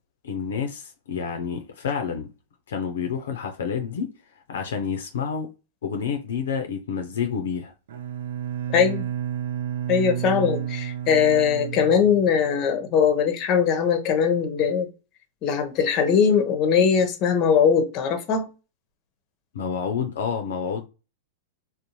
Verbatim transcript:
الناس يعني فعلا كانوا بيروحوا الحفلات دي عشان يسمعوا أغنية جديدة يتمزجوا بيها. أيوه، أيوه فعلًا. آآ كمان آه، هو بليغ حمدي عمل كمان ل لعبد الحليم أغنية اسمها موعود، تعرفها؟ موعود اه موعود